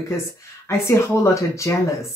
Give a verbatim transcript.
because I see a whole lot of jealous.